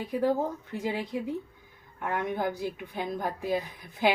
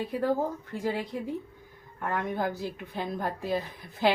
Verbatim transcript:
রেখে দেবো, ফ্রিজে রেখে দিই। আর আমি ভাবছি একটু ফ্যান ভাতে ফ্যান